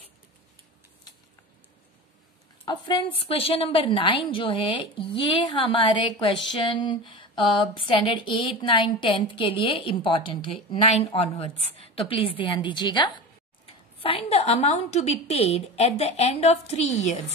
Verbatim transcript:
अब friends question number nine जो है ये हमारे question standard eight nine tenth के लिए इंपॉर्टेंट है, नाइन ऑनवर्ड्स, तो प्लीज ध्यान दीजिएगा। Find the amount to be paid at the end of three years